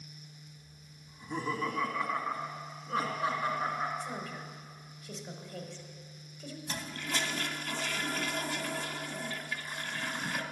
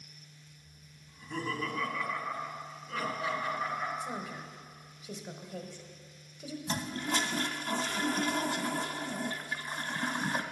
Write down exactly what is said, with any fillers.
Sandra, she spoke with haste. Did you...